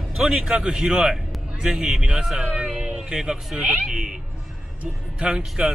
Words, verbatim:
とにかく広い。ぜひ皆さん、あの、計画するとき、短期間